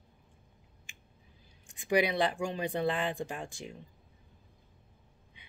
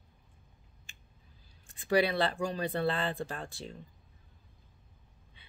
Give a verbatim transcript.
spreading rumors and lies about you.